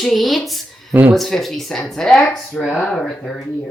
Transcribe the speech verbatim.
sheets mm. was fifty cents extra or thirty